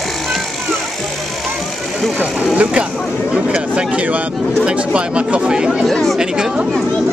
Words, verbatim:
Luca. Luca. Luca, thank you. Um, thanks for buying my coffee. Yes. Any good?